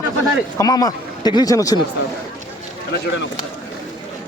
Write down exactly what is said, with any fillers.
అమ్మా అమ్మా టెక్నీషియన్ వచ్చింది చూడండి ఒకసారి.